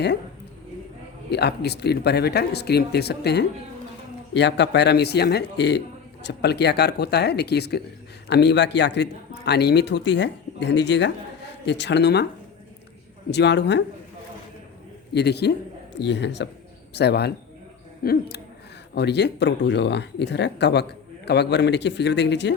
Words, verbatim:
है, ये आपकी स्क्रीन पर है बेटा, स्क्रीन देख सकते हैं। ये आपका पैरामीशियम है, ये चप्पल के आकार का होता है। देखिए इसके अमीबा की आकृति अनियमित होती है, ध्यान दीजिएगा। ये क्षणनुमा जीवाणु हैं, ये देखिए ये हैं सब शैवाल। और ये प्रोटोजोआ, इधर है कवक। कवक वर्ग में देखिए फिगर देख लीजिए,